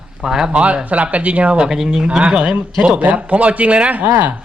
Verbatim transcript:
ขวาครับอ๋อสลับกันยิงครับผมสลับกันยิงยิงยิงก่อนให้ให้จบแล้วผมเอาจริงเลยนะ